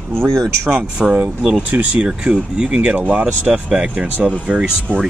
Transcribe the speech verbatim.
rear trunk for a little two-seater coupe. You can get a lot of stuff back there and still have a very sporty